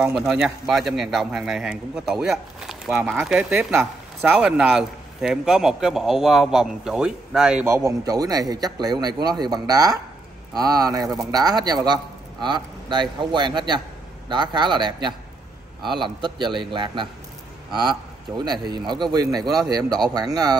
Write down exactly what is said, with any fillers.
con mình thôi nha, ba trăm ngàn đồng. Hàng này hàng cũng có tuổi á. Và mã kế tiếp nè, sáu N thì em có một cái bộ vòng chuỗi. Đây, bộ vòng chuỗi này thì chất liệu này của nó thì bằng đá. À, này là bằng đá hết nha bà con. Đó, đây thấu quang hết nha. Đá khá là đẹp nha. Đó, lành tích và liền lạc nè. Đó, chuỗi này thì mỗi cái viên này của nó thì em độ khoảng